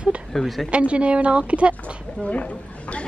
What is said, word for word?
Who is he? Engineer and architect. Oh, yeah.